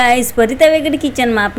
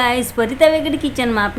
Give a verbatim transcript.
guys, પરિતા વેગડ કિચનમાં